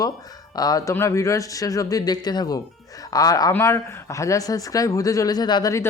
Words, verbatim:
তোমরা ভিডিওর শেষ অবধি দেখতে থাকো। আর আমার হাজার সাবস্ক্রাইব হতে চলেছে তাড়াতাড়ি।